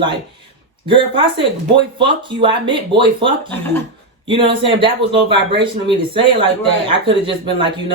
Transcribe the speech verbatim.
Like, girl, if I said, boy, fuck you, I meant, boy, fuck you. You know what I'm saying? If that was low vibration of me to say it like right. that, I could have just been like, you know.